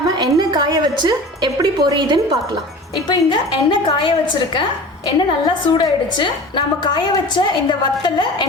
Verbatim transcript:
நம்ம எண்ணெய் காய வச்சு எப்படி பொரியுதுன்னு பார்க்கலாம். இப்போ இங்கே எண்ணெய் காய வச்சுருக்கேன். எண்ணெய் நல்லா சூடாயிடுச்சு. நம்ம காய வச்ச இந்த வத்தலை